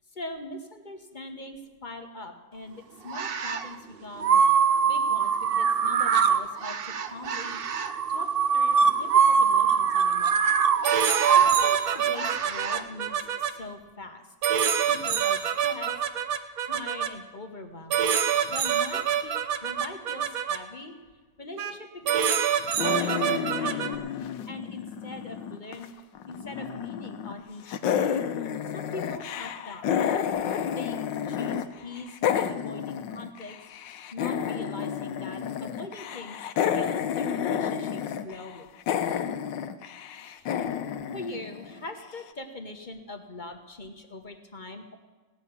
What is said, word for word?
So misunderstandings pile up, and small problems become big ones because nobody knows how to calmly talk through difficult emotions anymore. Today's world moves so fast. People are stressed, tired, and overwhelmed. When life, feel, when life feels heavy, relationship becomes harder to maintain. And instead of learn, instead of leaning on each other, some people shut down. They chase peace by avoiding conflicts, not realizing that avoiding things drains the relationship slowly. For you, has the definition of love changed over time,